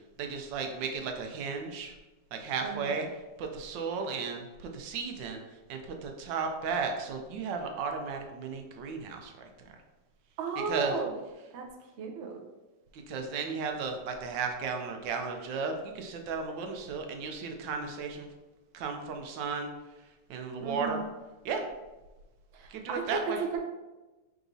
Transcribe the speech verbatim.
They just like make it like a hinge, like halfway, put the soil in, put the seeds in, and put the top back. So you have an automatic mini greenhouse right there. Because Oh, that's cute. because then you have the like the half gallon or gallon jug. You can sit that on the windowsill and you'll see the condensation come from the sun and the water. Mm-hmm. Yeah, you can do I it think that way. that's a